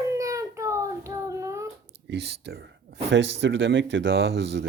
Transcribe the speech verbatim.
Nerede olduğunu? Easter. Faster demek de daha hızlı demek.